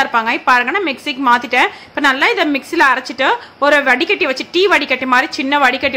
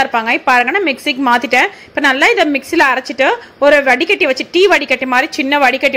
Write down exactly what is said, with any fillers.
இருப்பாங்க. இப்போ பாருங்க நான் மிக்சிக்கு மாத்திட்டேன். இப்போ நல்லா இதை மிக்சியில் அரைச்சிட்டு ஒரு வடிகட்டி வச்சு டீ வடிகட்டி மாதிரி சின்ன வடிகட்டி